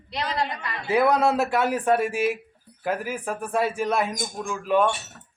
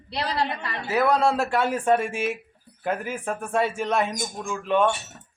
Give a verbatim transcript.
Devananda colony sir, ఇది కదిరి సత్యసాయి జిల్లా Hindupur road లో